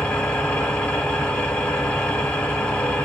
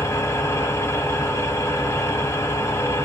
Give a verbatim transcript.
(no speech)